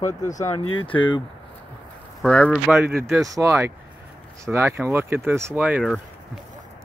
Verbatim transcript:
put this on YouTube for everybody to dislike so that I can look at this later.